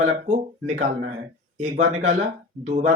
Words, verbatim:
वाला आपको निकालना है। एक बार निकाला, दो बार